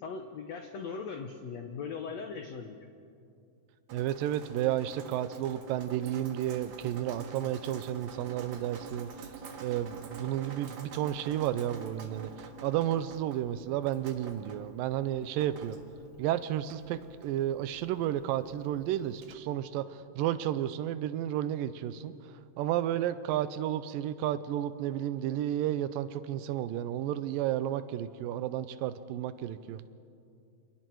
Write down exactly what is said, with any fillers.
Sana gerçekten doğru görmüşsün yani. Böyle olaylar da yaşanabiliyor. Evet, evet veya işte katil olup ben deliyim diye kendini aklamaya çalışan insanlar mı dersin? Ee, bunun gibi bir ton şey var ya bu oyunda hani. Adam hırsız oluyor mesela ben deliyim diyor. Ben hani şey yapıyor. Gerçi hırsız pek e, aşırı böyle katil rolü değil de sonuçta rol çalıyorsun ve birinin rolüne geçiyorsun. Ama böyle katil olup seri katil olup ne bileyim deliye yatan çok insan oluyor. Yani onları da iyi ayarlamak gerekiyor. Aradan çıkartıp bulmak gerekiyor.